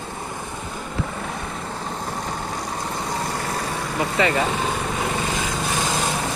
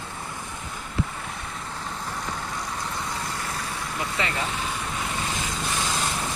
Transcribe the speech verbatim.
बघताय का?